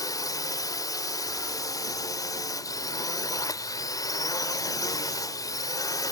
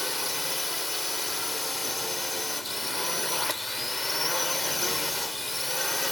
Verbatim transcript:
(no speech)